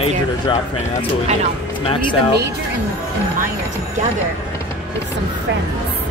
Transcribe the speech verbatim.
Majored or drop training, that's what we need. I know. Max we need out. the major and, and minor together with some friends.